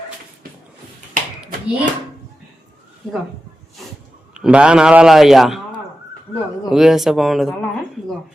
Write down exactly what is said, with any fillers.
బాగా నాడాలా అయ్యా, ఇగో వేస్తే బాగుండదు.